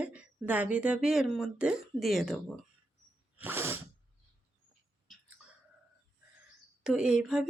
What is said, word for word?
দাবি দাবি এর মধ্যে দিয়ে দেব। তো এইভাবে